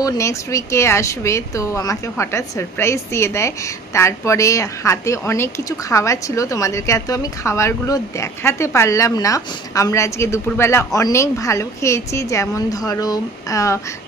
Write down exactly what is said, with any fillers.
ও next উইকে আসবে, তো আমাকে হঠাৎ সারপ্রাইজ দিয়ে দেয়। তারপরে হাতে অনেক কিছু খাবার ছিল, তোমাদেরকে এত আমি খাবারগুলো দেখাতে পারলাম না। আমরা আজকে দুপুরবেলা অনেক ভালো খেয়েছি, যেমন ধরো